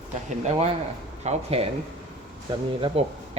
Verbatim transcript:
จะเห็นได้ว่าเท้าแขนจะมีระบบ